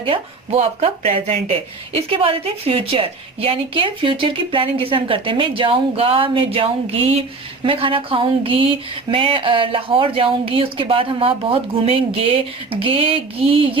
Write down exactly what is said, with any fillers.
गया वो आपका प्रेजेंट है। इसके बाद आते हैं फ्यूचर, यानी कि फ्यूचर की प्लानिंग जिसे हम करते हैं, मैं जाऊंगा, मैं जाऊंगी, मैं खाना खाऊंगी, मैं लाहौर जाऊंगी, उसके बाद हम वहां बहुत घूमेंगे, गे गी